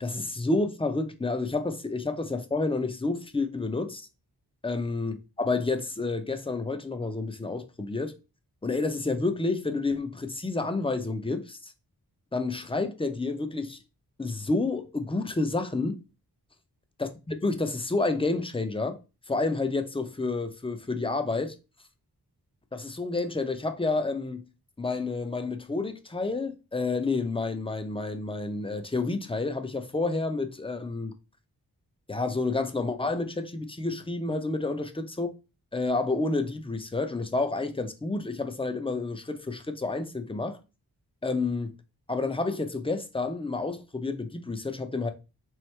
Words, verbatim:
das ist so verrückt, ne? Also ich habe das, ich hab das ja vorher noch nicht so viel benutzt, ähm, aber halt jetzt äh, gestern und heute nochmal so ein bisschen ausprobiert. Und ey, das ist ja wirklich, wenn du dem präzise Anweisungen gibst, dann schreibt der dir wirklich so gute Sachen. Das, wirklich, das ist so ein Gamechanger. Vor allem halt jetzt so für, für, für die Arbeit. Das ist so ein Gamechanger. Ich habe ja ähm, meine, mein Methodikteil, äh, nee, mein, mein, mein, mein äh, Theorieteil habe ich ja vorher mit, ähm, ja, so ganz normal mit ChatGPT geschrieben, also mit der Unterstützung, äh, aber ohne Deep Research. Und das war auch eigentlich ganz gut. Ich habe es dann halt immer so Schritt für Schritt so einzeln gemacht. Ähm, aber dann habe ich jetzt so gestern mal ausprobiert mit Deep Research, habe dem halt